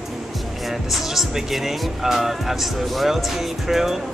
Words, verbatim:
And this is just the beginning of Absolute Royalty Crew.